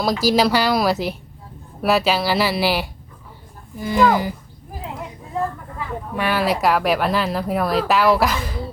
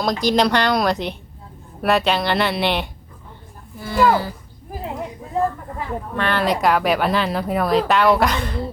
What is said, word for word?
มากินน้ำห้าวมาสิเราจังอันนั้นแน่มาเลยกะแบบอันนั้นเนาะพี่น้องไอ้เต้ากัน